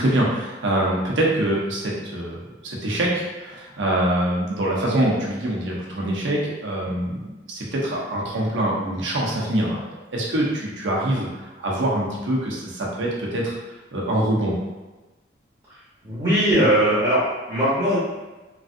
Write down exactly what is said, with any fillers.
Très bien. Hem, peut-être que cet, heu, cet échec, heu, dans la façon dont tu le dis, on dirait plutôt un échec, hem, c'est peut-être un un tremplin ou une chance à venir. Est-ce que tu tu arrives à voir un petit peu que ça ça peut être peut-être, heu, un rebond? Oui, heu, alors maintenant